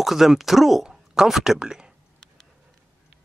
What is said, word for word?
walk them through comfortably.